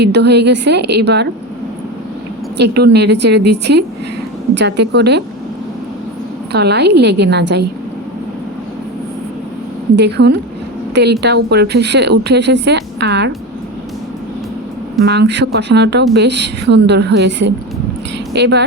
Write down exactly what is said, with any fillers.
সিদ্ধ হয়ে গেছে। এবার একটু নেড়ে চেড়ে দিচ্ছি যাতে করে তলায় লেগে না যায়। দেখুন তেলটা উপরে উঠে উঠে এসেছে আর মাংস কষানোটাও বেশ সুন্দর হয়েছে। এবার